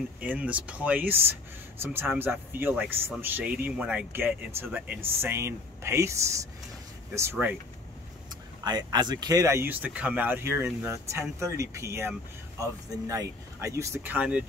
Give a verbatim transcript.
in this place. Sometimes I feel like Slim Shady when I get into the insane pace. That's right. I, as a kid, I used to come out here in the ten thirty p m of the night. I used to kind of